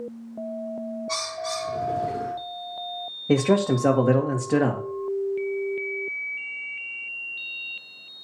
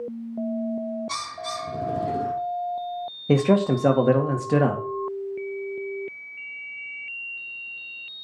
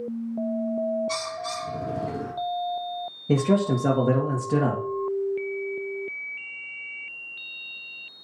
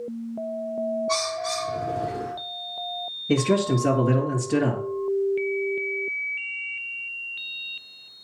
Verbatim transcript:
He stretched himself a little and stood up.